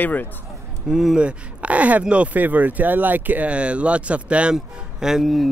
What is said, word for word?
Favorite? Mm, I have no favorite. I like uh, lots of them, and